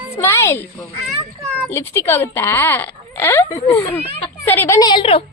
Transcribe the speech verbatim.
Smile lipstick ಹೋಗುತ್ತಾ? ಸರಿ ಬನ್ನಿ ಎಲ್ರು.